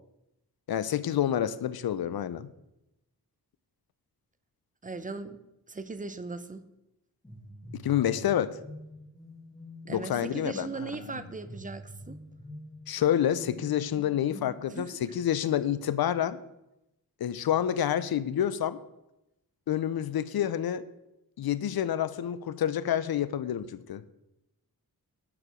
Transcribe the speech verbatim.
Yani sekiz on arasında bir şey oluyorum aynen. Hayır canım, sekiz yaşındasın. iki bin beşte evet. Evet, doksan yediliyim sekiz ya yaşında ben. neyi farklı yapacaksın? Şöyle sekiz yaşında neyi farklı yapıyorum? sekiz yaşından itibaren e, şu andaki her şeyi biliyorsam önümüzdeki hani yedi jenerasyonumu kurtaracak her şeyi yapabilirim çünkü.